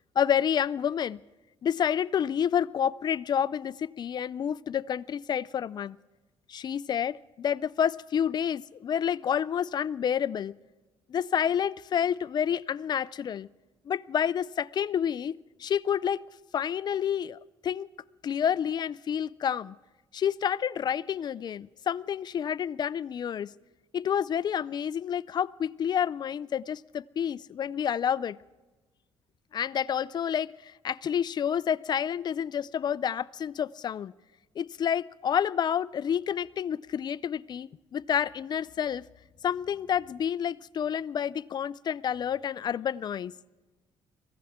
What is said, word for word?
A very young woman decided to leave her corporate job in the city and move to the countryside for a month. She said that the first few days were like almost unbearable. The silence felt very unnatural. But by the second week, she could like finally think clearly and feel calm. She started writing again, something she hadn't done in years. It was very amazing like how quickly our minds adjust the peace when we allow it. And that also like actually shows that silent isn't just about the absence of sound. It's like all about reconnecting with creativity, with our inner self, something that's been like stolen by the constant alert and urban noise.